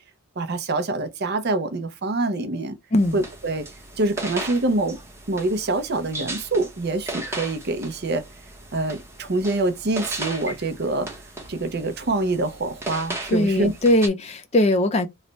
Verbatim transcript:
把它小小地加在我那个方案里面，会嗯。不会就是可能是一个某某一个小小的元素，也许可以给一些呃，重新又激起我这个这个这个创意的火花，是不对，是？对，对，我感